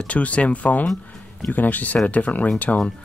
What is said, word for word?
two SIM phone, you can actually set a different ringtone